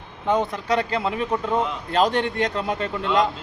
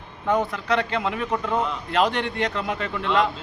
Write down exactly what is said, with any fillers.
ನಾವು ಸರ್ಕಾರಕ್ಕೆ ಮನವಿ ಕೊಟ್ಟರು, ಯಾವುದೇ ರೀತಿಯ ಕ್ರಮ ಕೈಗೊಂಡಿಲ್ಲ.